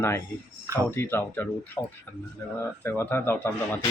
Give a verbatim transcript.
ในเข้าที่เราจะรู้เท่าทันนะแต่ว่าแต่ว่าถ้าเราทำสมาธิ